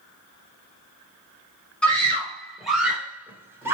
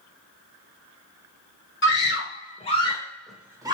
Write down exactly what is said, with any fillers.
(no speech)